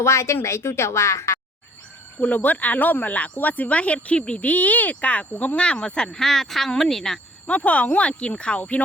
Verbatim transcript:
ว่าจังไดจูจะว่ากูระเบิดอารมณ์ละล่ะกูว่าสิว่าเฮ็ดคลิปดีๆกะกูงามๆมาสั่นห้าทางมันนี่นะมาพองัวกินเข่าพี่น้อง